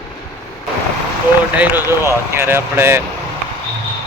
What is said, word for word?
તો ડાયરો જોવો અત્યારે આપણે